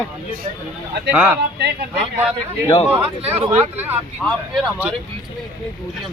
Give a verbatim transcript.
हाँ, आप तय करते हैं।